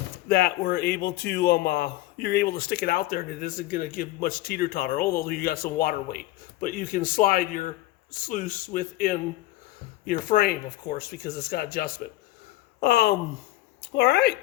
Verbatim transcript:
that we're able to, um, uh, you're able to stick it out there and it isn't going to give much teeter-totter, although you got some water weight. But you can slide your sluice within your frame, of course, because it's got adjustment. Um, all right,